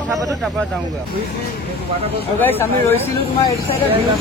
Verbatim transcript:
কথা পাতো তাৰ পৰা যাওঁগৈ। গাইছ আমি ৰৈছিলো তোমাৰ এইটো চাইডে